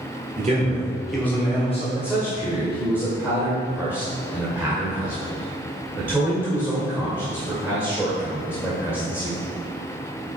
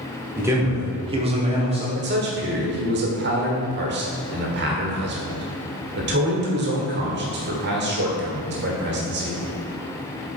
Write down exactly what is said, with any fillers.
Again, he was a man of such. At such period, he was a pattern parson and a pattern husband, atoning to his own conscience for past shortcomings by present zeal.